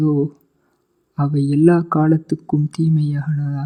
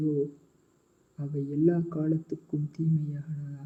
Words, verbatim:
அவை எல்லா காலத்துக்கும் தீமையானதா